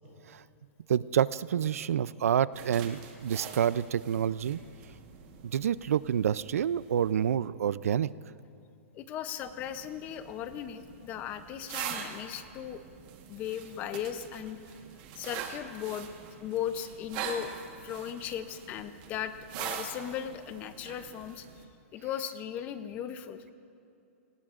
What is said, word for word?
The juxtaposition of art and discarded technology, did it look industrial or more organic? It was surprisingly organic. The artist had managed to weave wires and circuit board, boards into flowing shapes and that resembled natural forms. It was really beautiful.